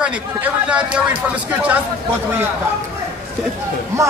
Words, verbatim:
Every night they read from the scriptures, but we ain't that.